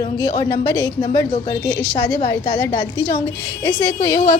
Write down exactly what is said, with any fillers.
करूँगी और नंबर एक नंबर दो करके इरशाद बारी ताला डालती जाऊँगी। इससे को ये हुआ